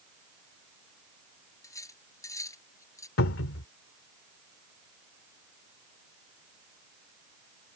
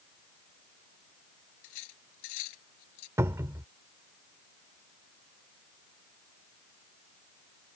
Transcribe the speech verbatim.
(no speech)